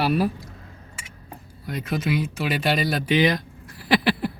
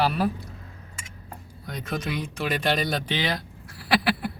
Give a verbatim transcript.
ਕੰਮ ਦੇਖੋ ਤੁਸੀਂ ਤੋੜੇ ਤਾੜੇ ਲੱਦੇ ਆ